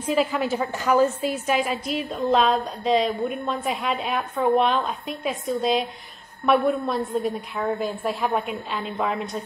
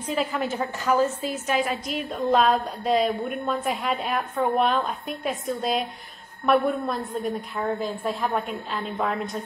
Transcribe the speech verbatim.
See, they come in different colours these days. I did love the wooden ones I had out for a while. I think they're still there. My wooden ones live in the caravans. They have like an, an environmentally